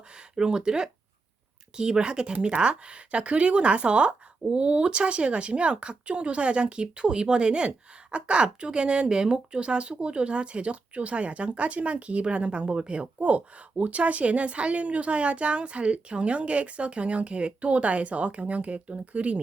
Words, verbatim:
이런 것들을 기입을 하게 됩니다. 자, 그리고 나서 오 차 시에 가시면 각종조사 야장 기입 이, 이번에는 아까 앞쪽에는 매목조사, 수고조사, 재적조사 야장까지만 기입을 하는 방법을 배웠고, 오 차 시에는 산림조사 야장, 경영계획서, 경영계획도다 해서 경영계획도는 그림이